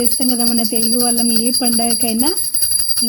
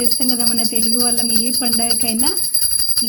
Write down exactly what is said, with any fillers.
చేస్తాం కదా మన తెలుగు వాళ్ళం ఏ పండగకైనా